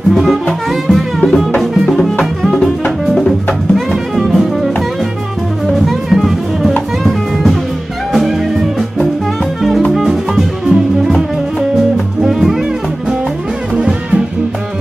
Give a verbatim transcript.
(no speech)